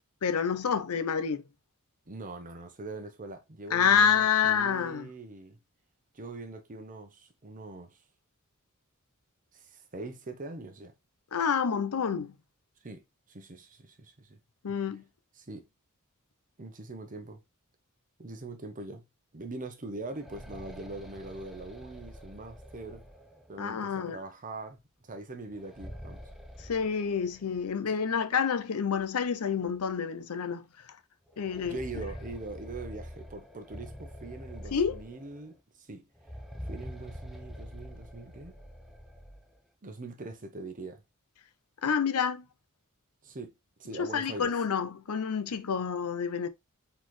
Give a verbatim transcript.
Pero no sos de Madrid. No, no, no, soy de Venezuela. Llevo viviendo Ah, aquí. Llevo viviendo aquí unos, unos seis, siete años ya. ah, un montón. Sí, sí, sí, sí, sí, sí, sí, sí. Mm, Sí, muchísimo tiempo. Muchísimo tiempo ya. Vine a estudiar y pues nada, ya luego me gradué de la uni, hice un máster, luego empecé a ah, trabajar. O sea, hice mi vida aquí, vamos. sí, sí. En, en- acá en, Arge- en Buenos Aires hay un montón de venezolanos. Yo he Eh, ido, he ido, he ido de viaje por, por turismo, fui en el dos ¿sí? mil, sí, fui en el dos mil, dos mil, dos mil, ¿qué? dos mil trece te diría. Ah, mira, Sí, sí, a yo Buenos salí con Aires. uno, con un chico de Venezuela.